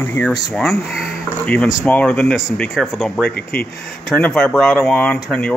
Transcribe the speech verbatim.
Here's one, even smaller than this, and be careful, don't break a key. Turn the vibrato on, turn the